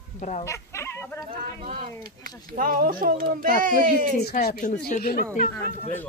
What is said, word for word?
Bravo. Sağ olun be. Tatlı gitti hayatınız. Şöyle